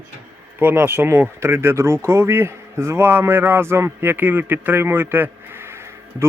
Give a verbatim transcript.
по нашому три де друкові з вами разом, який ви підтримуєте.